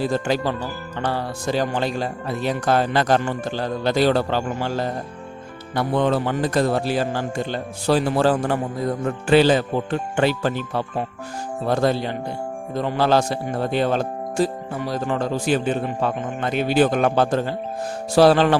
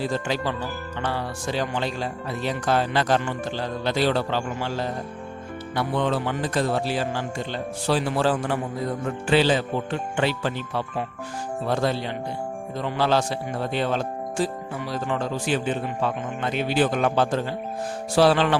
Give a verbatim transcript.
இதை ட்ரை பண்ணோம். ஆனால் சரியாக முளைக்கல. அது ஏன் கா என்ன காரணம்னு தெரில. அது விதையோட ப்ராப்ளமா இல்லை நம்மளோட மண்ணுக்கு அது வரலையான்னு தெரில. ஸோ இந்த முறை வந்து நம்ம வந்து இது வந்து ட்ரேயில் போட்டு ட்ரை பண்ணி பார்ப்போம் வருதா இல்லையான்ட்டு. இது ரொம்ப நாள் ஆசை, இந்த விதையை வளர்த்து நம்ம இதனோட ருசி எப்படி இருக்குன்னு பார்க்கணும். நிறைய வீடியோக்கள்லாம் பார்த்துருக்கேன். ஸோ அதனால் நம்ம